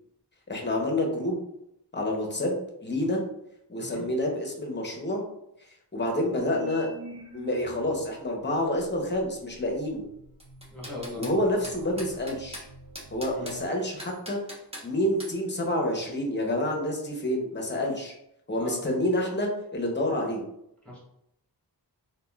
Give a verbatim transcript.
احنا عملنا جروب على الواتساب لينا وسميناه باسم المشروع، وبعدين بدأنا م- خلاص احنا أربعة ناقصنا الخامس مش لاقيينه. ما شاء الله. وهو نفسه ما بيسألش، هو ما سألش حتى مين تيم سبعة وعشرين يا جماعة، الناس دي فين، ما سألش. هو مستنينا احنا اللي ندور عليه.